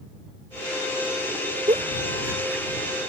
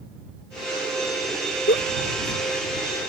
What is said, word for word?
(no speech)